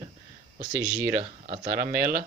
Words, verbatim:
Você gira a taramela